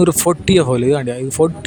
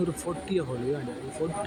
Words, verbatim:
ഒരു ഫോർട്ടിയെ ഫോളോ ചെയ്ത് കണ്ടില്ല ഇത് ഫോർട്ടി